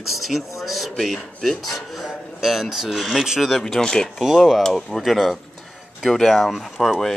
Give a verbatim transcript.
sixteenth spade bit, and to make sure that we don't get blowout, we're gonna go down partway